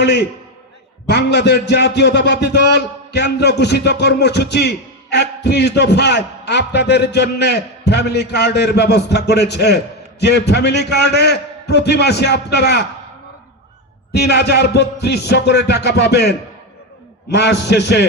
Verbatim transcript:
বাংলাদেশ জাতীয়তাবাদী দল কেন্দ্র ঘোষিত কর্মসূচি একত্রিশ দফায় আপনাদের জন্য ফ্যামিলি কার্ডের ব্যবস্থা করেছে, যে ফ্যামিলি কার্ডে প্রতি মাসে আপনারা তিন হাজার বত্রিশশো করে টাকা পাবেন, মাস শেষে